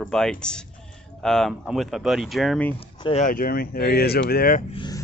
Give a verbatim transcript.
Bites. Um, I'm with my buddy Jeremy. Say hi, Jeremy. There hey. He is over there.